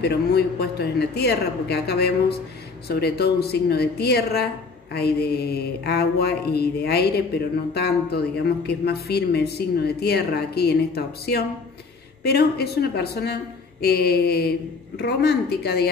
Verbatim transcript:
pero muy puestos en la tierra, porque acá vemos sobre todo un signo de tierra, hay de agua y de aire, pero no tanto, digamos que es más firme el signo de tierra aquí en esta opción, pero es una persona eh, romántica, digamos.